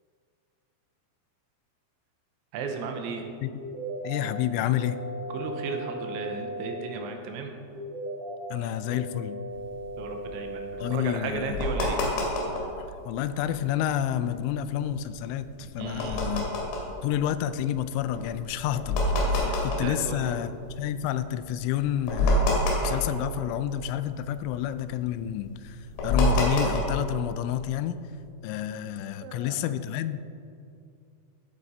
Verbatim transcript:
حازم عامل ايه؟ ايه يا حبيبي عامل ايه؟ كله بخير الحمد لله، انت ايه الدنيا معاك تمام؟ انا زي الفل. يا رب دايما. بتتفرج على والله حاجة الايام دي ولا ايه؟ والله انت عارف ان انا مجنون افلام ومسلسلات، فانا طول الوقت هتلاقيني بتفرج يعني مش هعطل. كنت لسه حلو. شايف على التلفزيون آه، مسلسل جعفر العمدة، مش عارف انت فاكره ولا لا. ده كان من رمضانين او ثلاث رمضانات يعني. آه، كان لسه بيتعد.